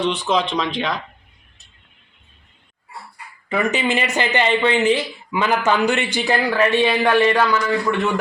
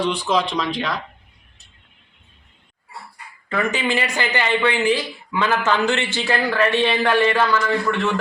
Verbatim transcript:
చూసుకోవచ్చు మంచిగా. Twenty minutes అయితే అయిపోయింది. మన తందూరి చికెన్ రెడీ అయిందా లేదా మనం ఇప్పుడు చూద్దాం.